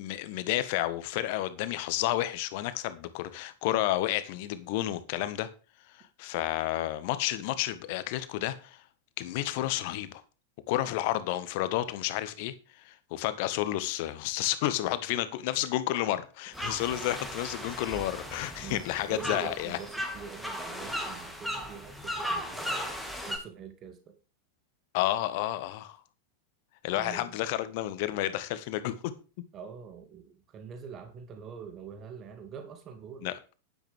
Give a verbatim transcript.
م- مدافع وفرقه قدامي حظها وحش وانا اكسب بكره كره وقعت من ايد الجون والكلام ده. فماتش ماتش اتلتيكو ده كميه فرص رهيبه، وكره في العارضه وانفرادات ومش عارف ايه. وفجاه سولوس استاذ سولوس بيحط فينا كو- نفس الجون كل مره. سولوس ده يحط نفس الجون كل مره. لحاجات زهق هو يعني. هو في في غالبا عليه اتلتيكو في نص نهائي الكاس ده. اه اه اه الواحد الحمد لله خرجنا من غير ما يدخل فينا جون. اه وكان نازل، عارف انت اللي هو نوهها لنا يعني، وجاب اصلا جول. لا